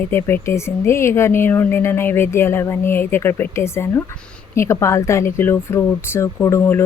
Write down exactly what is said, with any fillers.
అయితే పెట్టేసింది. ఇక నేను వండిన నైవేద్యాలు అవన్నీ అయితే ఇక్కడ పెట్టేశాను. ఇక పాల తాలికలు, ఫ్రూట్స్, కుడుములు